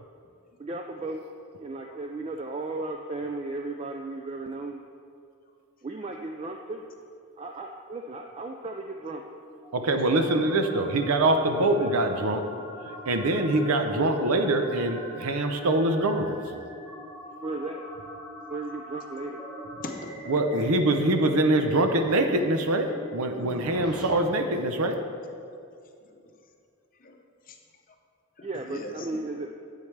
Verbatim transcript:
we got off the boat, and like I said, we know that all our family, everybody we've ever known, we might get drunk too. I, I, listen, I, I would probably get drunk. Okay, well listen to this though. He got off the boat and got drunk, and then he got drunk later, and Ham stole his garments. Where's that? Where did he get drunk later? Well, he was he was in his drunken nakedness, right? When when Ham saw his nakedness, right? Yeah, but I mean, is it?